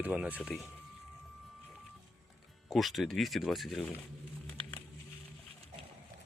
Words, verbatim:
дванадцятий. Коштує двісті двадцять гривень.